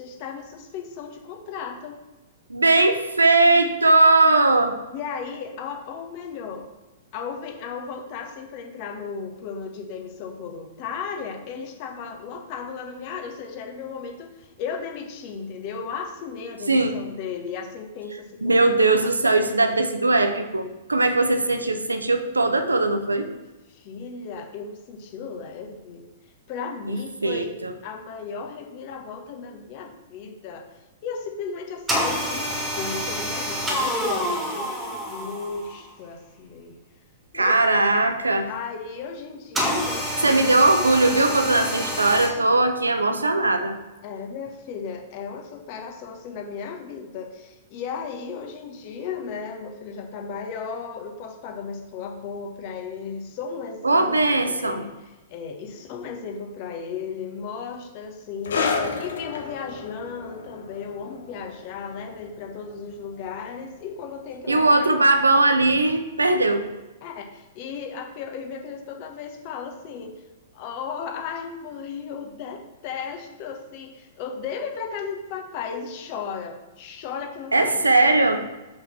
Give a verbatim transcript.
estava em suspensão de contrato. Bem feito! E aí, ou melhor, ao, ao voltar assim para entrar no plano de demissão voluntária, ele estava lotado lá na minha área, ou seja, era no momento eu demiti, entendeu? Eu assinei a demissão Sim. dele, a sentença... Se Meu Deus do céu, isso deve ter sido épico. Como é que você se sentiu? Se sentiu toda, toda, não foi? Filha, eu me senti leve. Pra mim, Feito. foi a maior reviravolta da minha vida. E eu simplesmente assinei. Justo, assinei. Caraca! Aí, hoje em dia... Você me deu orgulho, viu, quando essa história? Eu tô aqui emocionada. É, minha filha, é uma superação assim da minha vida. E aí, hoje em dia, né, meu filho já tá maior, eu posso pagar uma escola boa pra ele, sou um exemplo. Ô, bênção! É, e sou um exemplo pra ele, mostra assim, e vivo viajando também, eu amo viajar, levo ele pra todos os lugares, e quando eu tenho que... E o outro babão ali perdeu. É, e, a, e minha criança toda vez fala assim... Oh, ai mãe, eu detesto, assim, eu devo ir pra casa do papai, e chora, chora que não... É sério?